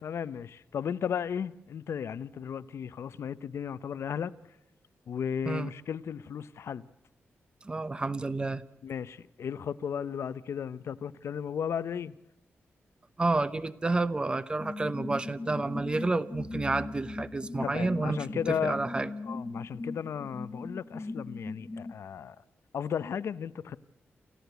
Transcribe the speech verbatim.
تمام ماشي. طب انت بقى ايه، انت يعني انت دلوقتي خلاص ميت الدنيا يعتبر لاهلك امم ومشكلة الفلوس اتحلت. اه الحمد لله. ماشي، ايه الخطوة بقى اللي بعد كده؟ انت هتروح تكلم ابوها بعد العيد. اه اجيب الذهب وبعد كده اروح اكلم ابوه عشان الذهب عمال يغلى وممكن يعدي الحاجز معين تمام، ما وانا عشان مش متفق كده على حاجه. اه ما عشان كده انا بقول لك اسلم يعني آه، افضل حاجة ان انت